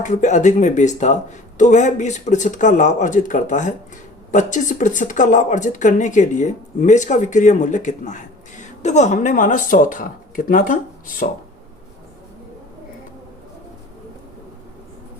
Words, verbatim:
रुपये अधिक में बेचता तो वह बीस प्रतिशत का लाभ अर्जित करता है। पच्चीस प्रतिशत का लाभ अर्जित करने के लिए मेज का विक्रय मूल्य कितना है? देखो हमने माना सौ था, कितना था? सौ।